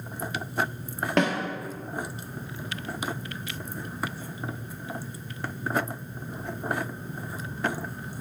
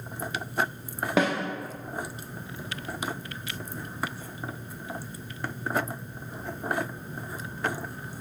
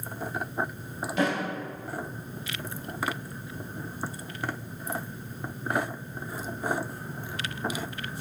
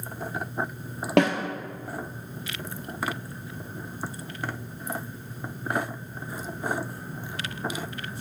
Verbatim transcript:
(no speech)